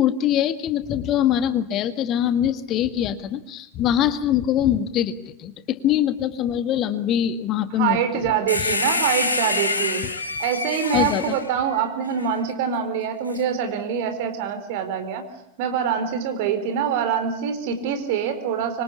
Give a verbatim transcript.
मूर्ति है कि मतलब जो हमारा होटल था जहाँ हमने स्टे किया था ना, वहां से हमको वो मूर्ति दिखती थी। तो इतनी मतलब समझ लो लंबी वहां पे हाइट मूर्ति थी। ज्यादा थी ना, हाइट ज्यादा थी। ऐसे ही मैं बहुत आपको ज्यादा। बताऊं, आपने हनुमान जी का नाम लिया है तो मुझे सडनली ऐसे अचानक से याद आ गया। मैं वाराणसी जो गई थी ना, वाराणसी सिटी से थोड़ा सा